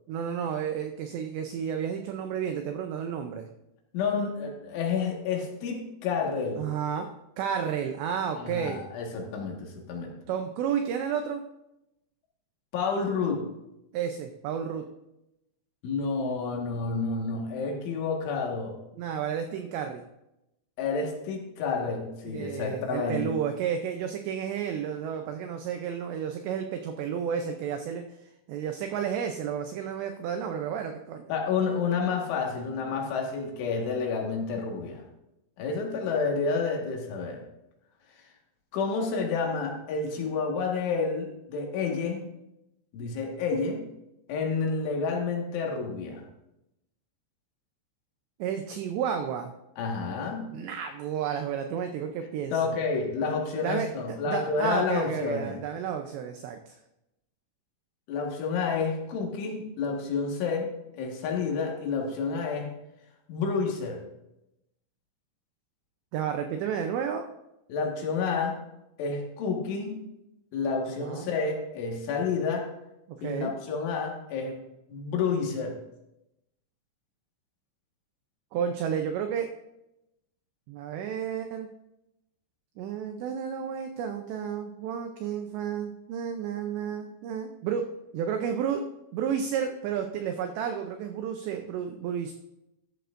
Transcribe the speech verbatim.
No, no, no, eh, eh, que, si, que si habías dicho el nombre bien, te estoy preguntando el nombre. No, es, es Steve Carell. Ajá, Carrell, ah, ok. Ajá, exactamente, exactamente. Tom Cruise, ¿quién es el otro? Paul Rudd. Ese, Paul Rudd. No, no, no, no, he equivocado. Nada, vale, Steve Carrell. Eres Steve Carell, sí, Eh, el exactamente. peludo, es que, es que yo sé quién es él, lo, lo que pasa es que no sé que él no- yo sé que es el pecho peludo ese, el que ya se le, eh, yo sé cuál es ese, lo que pasa es que no me voy a acordar del nombre, pero bueno, qué coño. Ah, un- una más fácil, una más fácil que es de Legalmente Rubia. Eso te lo debería de, de saber. ¿Cómo se llama el chihuahua de él, de ella, dice ella, en Legalmente Rubia? El Chihuahua. Ajá. Naguará, espérate un momentico que No, ok, pienso. las opciones Dame, no. da- La, te da- voy a ah, dar ok, las ok, ok, opciones. dame la opción, exacto. La opción A es cookie, la opción C es salida y la opción A es bruiser. Ya va, repíteme de nuevo. La opción A es cookie, la opción Ajá, C es salida ok. y la opción A es bruiser. Cónchale, yo creo que, a ver. Eh, turning away downtown, walking fast, na, na, na, na. Bru, yo creo que es Bru, Bruiser, pero te- le falta algo, creo que es Bruce, Bru, Bruce.